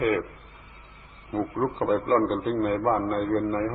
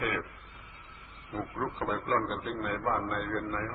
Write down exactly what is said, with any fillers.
เทพบุกรุกเข้าไปปล้นกันทิ้งในบ้านในเรือนใน